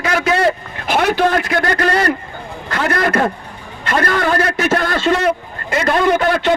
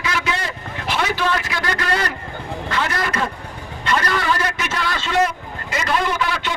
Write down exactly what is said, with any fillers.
সরকারকে হয়তো আজকে দেখলেন হাজার হাজার হাজার টিচার আসলো এই ধর্মতলা